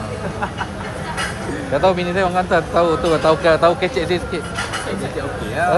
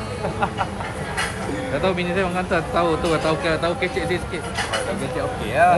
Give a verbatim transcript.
Dah tahu bini saya orang Kelantan, tahu tu tahu tahu kecek dia sikit. Kecek okey ya.